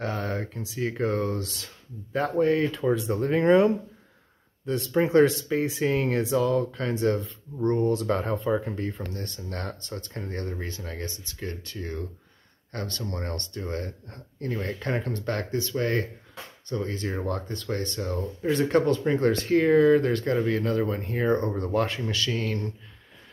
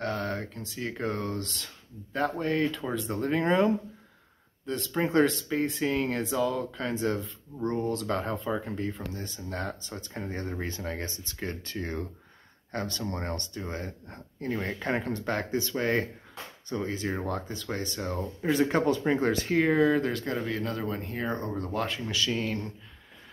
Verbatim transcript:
Uh, you can see it goes that way towards the living room. The sprinkler spacing is all kinds of rules about how far it can be from this and that. So it's kind of the other reason I guess it's good to have someone else do it. Anyway, it kind of comes back this way. It's a little easier to walk this way. So there's a couple sprinklers here. There's got to be another one here over the washing machine.